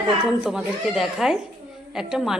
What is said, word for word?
প্রথম তোমাদেরকে দেখাই একটা